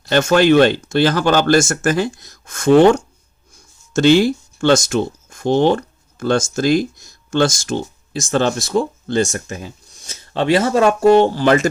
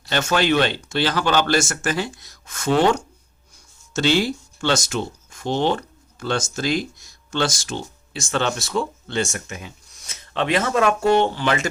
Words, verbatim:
F why you आई, तो यहाँ पर आप ले सकते हैं four three plus two, four plus three plus two, इस तरह आप इसको ले सकते हैं। अब यहाँ पर आपको मल्टी